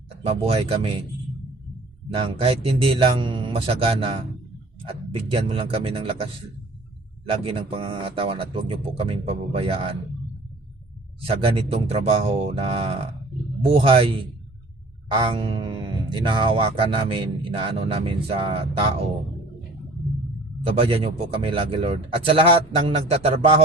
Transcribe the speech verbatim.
at mabuhay kami ng kahit hindi lang masagana, at bigyan mo lang kami ng lakas lagi ng pangangatawan, at huwag niyo po kaming pababayaan sa ganitong trabaho na buhay ang hinahawakan namin, inaano namin sa tao. Gabayan niyo po kami lagi, Lord. At sa lahat ng nagtatrabaho